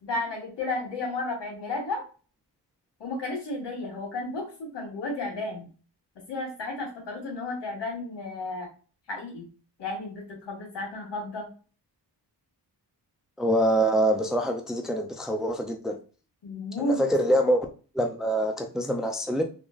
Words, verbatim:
ده انا جبت لها هديه مره في عيد ميلادها وما كانتش هديه، هو كان بوكس وكان جواه تعبان، بس هي ساعتها افتكرته ان هو تعبان آه، حقيقي. يعني البنت اتخضت ساعتها خضه. هو بصراحة البت دي كانت بتخوفة جدا. انا موت. فاكر ليها موقف لما كانت نازلة من على السلم